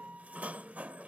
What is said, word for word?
(no speech)